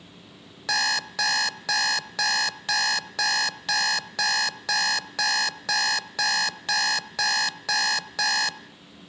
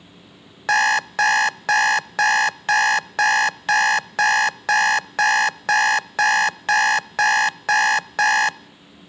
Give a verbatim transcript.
(no speech)